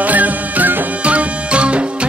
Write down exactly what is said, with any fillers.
(no speech)